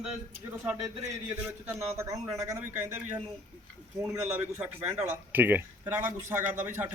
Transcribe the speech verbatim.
ਜਦੋਂ ਸਾਡੇ ਇੱਧਰ ਏਰੀਆ ਦੇ ਵਿੱਚ ਤਾਂ ਨਾ ਤਾਂ ਕਾਹਨੂੰ ਲੈਣਾ, ਕਹਿੰਦਾ ਵੀ ਕਹਿੰਦੇ ਵੀ ਸਾਨੂੰ ਫੋਨ ਵੀ ਨਾ ਲਾਵੇ ਕੋਈ ਸੱਠ ਪੈਂਹਠ ਵਾਲਾ। ਠੀਕ ਹੈ। ਫਿਰ ਆਲਾ ਗੁੱਸਾ ਕਰਦਾ ਬਈ ਸੱਠ